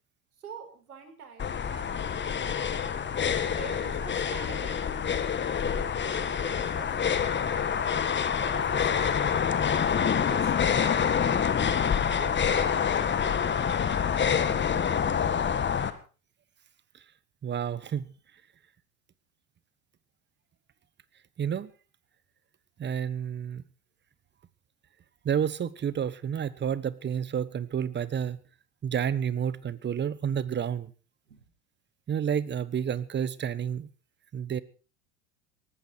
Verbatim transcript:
So one time there was a family who was facing there was a family who was facing Wow. you know, and that was so cute of you know. I thought the planes were controlled by the giant remote controller on the ground. You know, like a big uncle standing there.